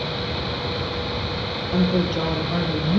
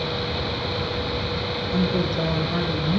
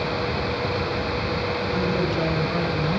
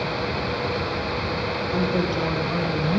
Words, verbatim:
Untuk jalan